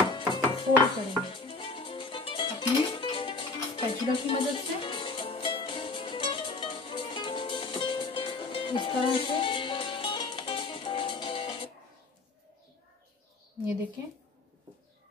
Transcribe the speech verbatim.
Fold करेंगे अपनी spatula की मदद से। इस तरह से ये देखें